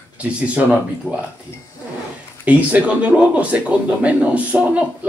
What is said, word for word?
ci si sono abituati. E in secondo luogo, secondo me, non sono